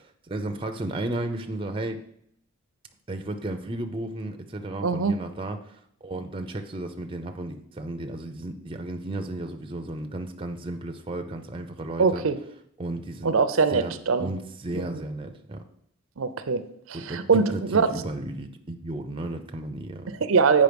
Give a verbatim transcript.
Dann fragst du einen Einheimischen so, hey, ich würde gerne Flüge buchen, et cetera von hier nach Mhm. da. Und dann checkst du das mit denen ab und die sagen dir, also die, sind, die Argentinier sind ja sowieso so ein ganz, ganz simples Volk, ganz einfache Leute Okay. und die Und sind auch sehr sehr nett und dann. sehr, sehr Mhm. nett, ja. Okay. Gut, da gibt Und natürlich was? überall Idi- Idioten, ne? Das kann man nie. äh, Ja, ja.